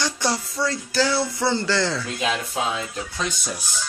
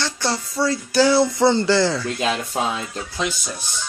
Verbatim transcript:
Get the freak down from there. We gotta find the princess.